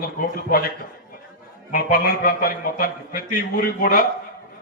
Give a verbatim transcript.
కోట్ల ప్రాజెక్టు మన పల్నాడు ప్రాంతానికి మొత్తానికి ప్రతి ఊరికి కూడా